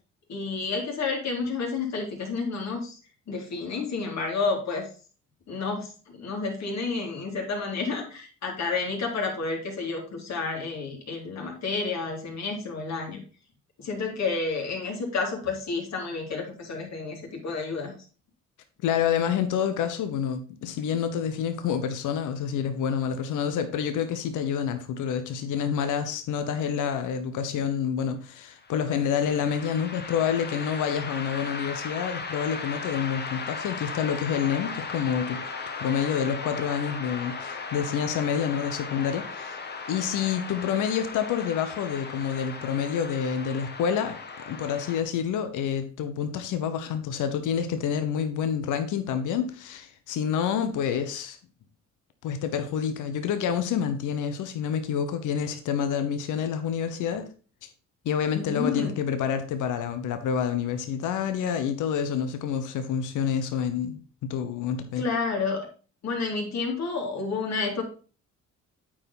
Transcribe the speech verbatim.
Y hay que saber que muchas veces las calificaciones no nos definen, sin embargo, pues nos, nos definen en, en cierta manera académica para poder, qué sé yo, cruzar eh, el- la materia, el semestre o el año. Siento que en ese caso, pues sí, está muy bien que los profesores den ese tipo de ayudas. Claro, además en todo caso, bueno, si bien no te defines como persona, o sea, si eres buena o mala persona, no sé, pero yo creo que sí te ayudan al futuro. De hecho, si tienes malas notas en la educación, bueno, por lo general en la media nunca es probable que no vayas a una buena universidad, es probable que no te den buen puntaje. Aquí está lo que es el N E M, que es como tu, tu promedio de los cuatro años de, de enseñanza media, no de secundaria. Y si tu promedio está por debajo de como del promedio de, de la escuela, por así decirlo, eh, tu puntaje va bajando. O sea, tú tienes que tener muy buen ranking también. Si no, pues, pues te perjudica. Yo creo que aún se mantiene eso, si no me equivoco, aquí en el sistema de admisión en las universidades. Y obviamente luego tienes que prepararte para la, la prueba de universitaria y todo eso. No sé cómo se funciona eso en tu, en tu país. Claro, bueno, en mi tiempo hubo una época